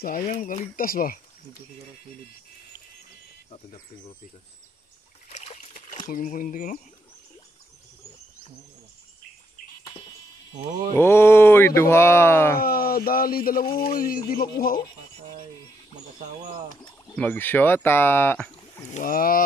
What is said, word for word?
Sayang kualitas bah. Itu sekarang sulit. Tak dapat kalau pikas. Sogim ko hindi ko no. Oy, oy, duha. Dali dalawa, hindi makuha oh. Patay, mag-asawa. Mag-shota. Wow.